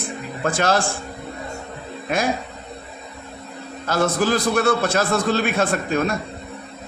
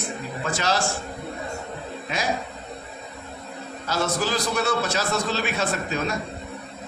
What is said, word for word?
पचास हैं? हाँ रसगुल्ले सुखे तो पचास रसगुल्ले भी खा सकते हो ना।